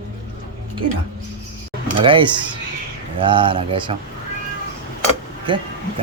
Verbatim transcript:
Okay na. Na guys. Ayan na guys. Okay.